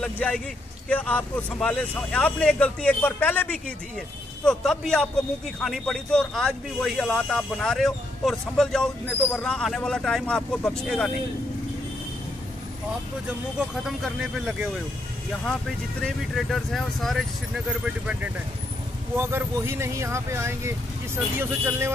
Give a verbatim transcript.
लग जाएगी कि आपको संभाले। आपने एक गलती एक बार पहले भी की थी तो तब भी आपको मुंह की खानी पड़ी थी और आज भी वही हालात आप बना रहे हो और संभल जाओ, नहीं तो वरना आने वाला टाइम आपको बख्शेगा नहीं। आप तो जम्मू को ख़त्म करने पे लगे हुए हो। यहाँ पे जितने भी ट्रेडर्स हैं और सारे श्रीनगर पे डिपेंडेंट हैं, वो अगर वही नहीं यहाँ पे आएंगे, कि सदियों से चलने